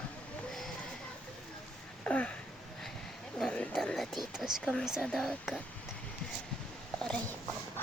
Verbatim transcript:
Ah, ganda na dito kami sa dagat. Aray ko pa.